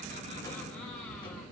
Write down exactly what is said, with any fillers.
(no speech)